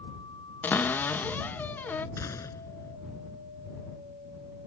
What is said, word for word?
(no speech)